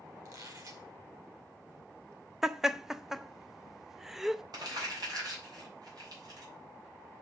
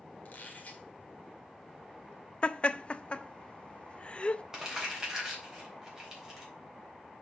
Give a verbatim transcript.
(no speech)